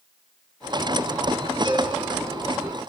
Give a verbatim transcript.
(no speech)